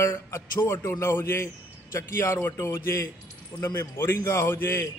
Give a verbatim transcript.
अछो अटो न हुजे, चकियार अटो हुजे, उन में मोरिंगा हुजे।